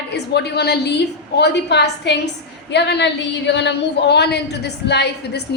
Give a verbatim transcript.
is what you're gonna leave. All the past things you're gonna leave. You're gonna move on into this life with this new